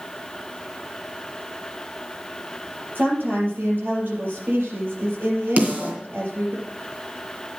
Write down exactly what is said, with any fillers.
Sometimes the intelligible species is in the intellect, as we